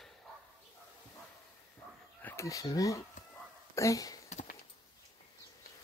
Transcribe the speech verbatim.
Aquí se ve. ¡Ay!